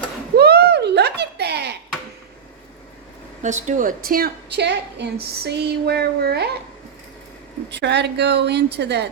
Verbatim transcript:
Woo, look at that. Let's do a temp check and see where we're at. Try to go into that